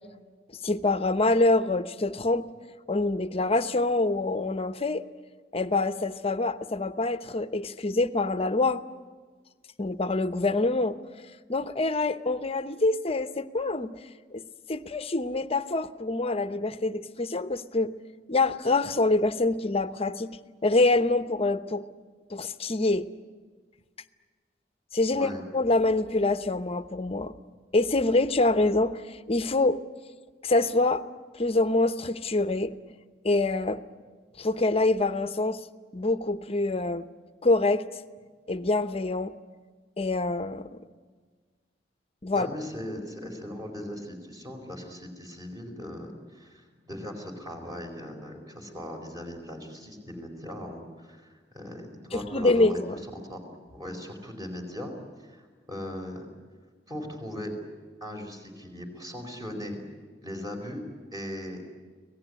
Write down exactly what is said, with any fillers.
Si par malheur tu te trompes en une déclaration ou en un fait, eh ben, ça ne va, ça va pas être excusé par la loi ni par le gouvernement. Donc, en réalité, c'est, c'est pas, c'est plus une métaphore pour moi, la liberté d'expression, parce que il y a rares sont les personnes qui la pratiquent réellement pour, pour, pour ce qui est. C'est Ouais. généralement de la manipulation, moi, pour moi. Et c'est vrai, tu as raison. Il faut que ça soit plus ou moins structuré et il faut qu'elle aille vers un sens beaucoup plus euh, correct et bienveillant. Et euh, Bah voilà. oui, c'est c'est- c'est le rôle des institutions, de la société civile de, de faire ce travail, euh, que ce soit vis-à-vis de la justice, des médias. on- euh, ils doivent Surtout des médias. collaborer tous ensemble, ouais, surtout des médias, euh, pour trouver un juste équilibre, sanctionner les abus et